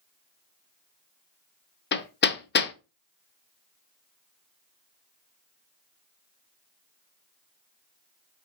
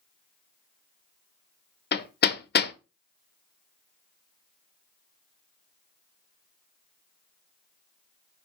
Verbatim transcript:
(no speech)